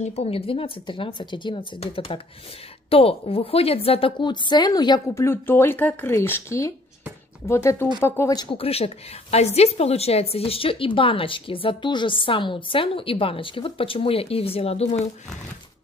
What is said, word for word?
не помню, двенадцать, тринадцать, одиннадцать, где-то так, то выходят за такую цену, я куплю только крышки, вот эту упаковочку крышек. А здесь получается еще и баночки, за ту же самую цену и баночки. Вот почему я и взяла, думаю...